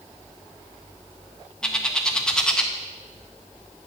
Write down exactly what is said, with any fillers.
(no speech)